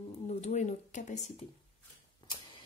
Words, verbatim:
nos dons et nos capacités.